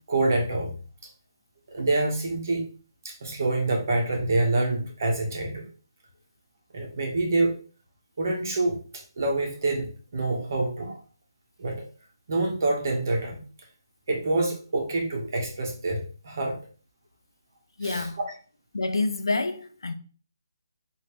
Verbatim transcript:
cold at all. They are simply slowing the pattern they learned as a childhood. And maybe they wouldn't show love if they know how to. But no one taught them that uh, it was okay to express their heart. Yeah, that is why